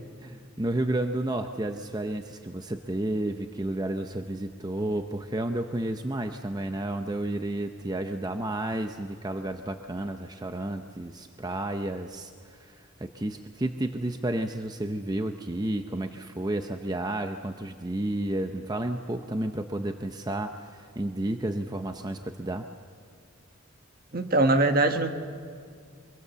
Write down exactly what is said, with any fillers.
no Rio Grande do Norte, as experiências que você teve, que lugares você visitou, porque é onde eu conheço mais também, né? Onde eu iria te ajudar mais, indicar lugares bacanas, restaurantes, praias. Aqui, que tipo de experiências você viveu aqui? Como é que foi essa viagem? Quantos dias? Me fala um pouco também para poder pensar em dicas, informações para te dar. Então, na verdade, no